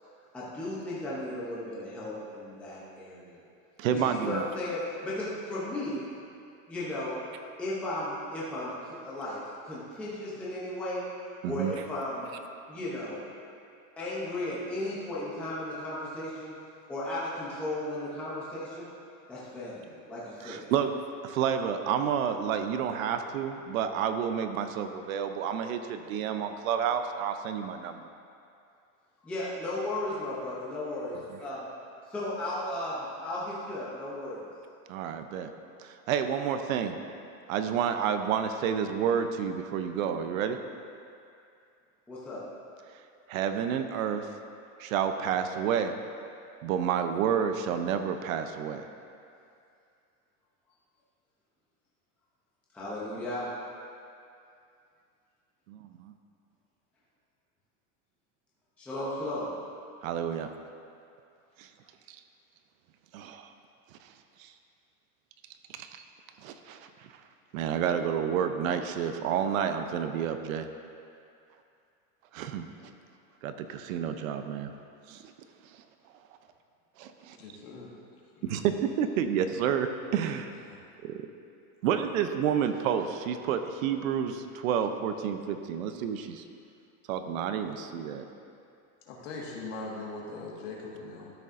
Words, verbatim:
I do think I need a little bit of help in that area. Hit my You know what I'm saying? Because for me, you know, if I'm if I'm c- like contentious in any way, or Mm-hmm. if I'm, you know, angry at any point in time in the conversation, or out of control in the conversation, that's family, like you said. Look, Flavor, I'm a like you don't have to, but I will make myself available. I'm gonna hit your D M on Clubhouse and I'll send you my number. Yeah, no worries, my brother, no worries. Uh, so I'll uh I'll hit you up, no worries. All right, bet. Hey, one more thing. I just want I want to say this word to you before you go. Are you ready? What's up? Heaven and earth shall pass away, but my word shall never pass away. Hallelujah. Shalom, shalom. Hallelujah. Man, I gotta go to work night shift all night. I'm finna be up, Jay. Got the casino job, man. Yes, sir. What did this woman post? She's put Hebrews twelve, fourteen, fifteen. Let's see what she's talking about. I didn't even see that. I think she might have been with uh, Jacob.